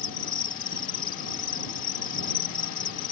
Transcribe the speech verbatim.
(no speech)